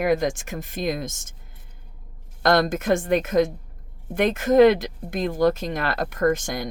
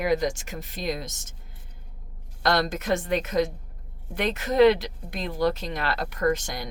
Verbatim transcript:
that's confused, um, because they could, they could be looking at a person